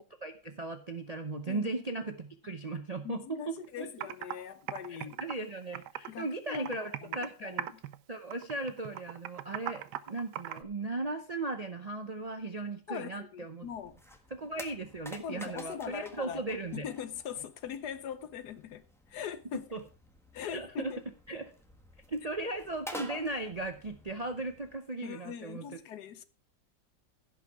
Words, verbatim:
とか言って触ってみたらもう全然弾けなくてびっくりしました。難しいですよね、やっぱり。難しいですよね。でもギターに比べると確かに、おっしゃる通り、あの、あれ、なんていうの、鳴らすまでのハードルは非常に低いなって思って、そこがいいですよね、ピアノは。とりあえず音出るんで。そうそう、とりあえず音出るんで。とりあえず音出ない楽器ってハードル高すぎるなって思って。確かに。